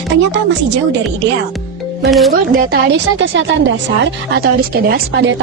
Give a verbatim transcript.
ternyata masih jauh dari ideal. Menurut data Riset Kesehatan Dasar atau Riskedas pada